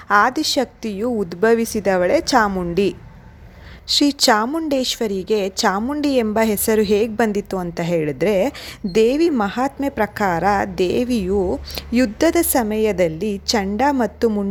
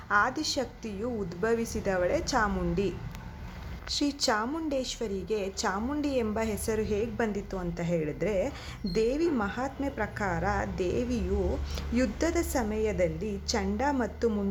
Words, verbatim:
ಆದಿಶಕ್ತಿಯು ಉದ್ಭವಿಸಿದವಳೇ ಚಾಮುಂಡಿ. ಶ್ರೀ ಚಾಮುಂಡೇಶ್ವರಿಗೆ ಚಾಮುಂಡಿ ಎಂಬ ಹೆಸರು ಹೇಗೆ ಬಂದಿತ್ತು ಅಂತ ಹೇಳಿದ್ರೆ, ದೇವಿ ಮಹಾತ್ಮೆ ಪ್ರಕಾರ ದೇವಿಯು ಯುದ್ಧದ ಸಮಯದಲ್ಲಿ ಚಂಡ ಮತ್ತು ಮುಂಡ